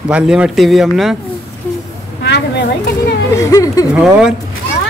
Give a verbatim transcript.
बाली मट्टी भी हमने और